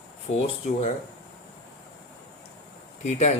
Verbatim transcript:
force जो है theta